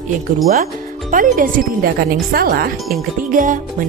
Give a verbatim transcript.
Yang kedua, validasi tindakan yang salah. Yang ketiga,